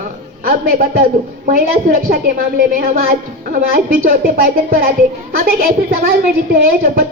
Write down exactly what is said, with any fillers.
अब मैं बता दूं, महिला सुरक्षा के मामले में हम आज हम आज भी चौथे पायदान पर आते। हम एक ऐसे समाज में जीते हैं जो